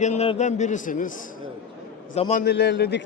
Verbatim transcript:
Genlerden birisiniz. Evet. Zaman ilerledikçe